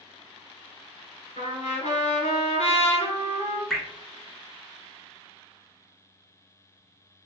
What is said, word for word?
(no speech)